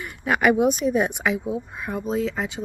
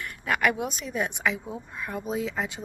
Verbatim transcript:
Now, I will say this. I will probably actually